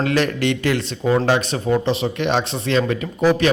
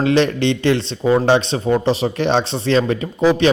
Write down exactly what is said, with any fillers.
ഫോണിലെ details, contacts, ഫോട്ടോസൊക്കെ access ചെയ്യാൻ പറ്റും, കോപ്പി